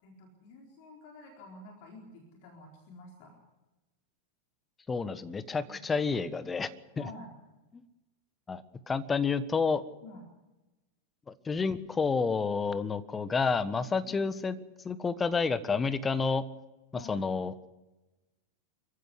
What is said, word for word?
えっと、友人か誰かもなんかいいって言ってたのは聞きました。そうなんです。めちゃくちゃいい映画で、はいはい、簡単に言うと、うん。主人公の子がマサチューセッツ工科大学、アメリカの、まあ、その、